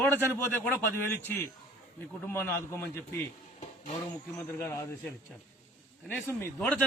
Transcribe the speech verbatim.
కూడా చనిపోతే కూడా పదివేలు ఇచ్చి మీ కుటుంబాన్ని ఆదుకోమని చెప్పి గౌరవ ముఖ్యమంత్రి గారు ఆదేశాలు ఇచ్చారు. కనీసం మీ దూడ